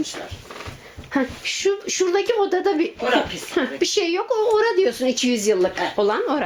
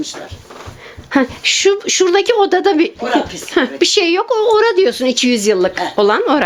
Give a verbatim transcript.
Ha, şu şuradaki odada bir bir şey yok. O ora diyorsun iki yüz yıllık He. olan ora.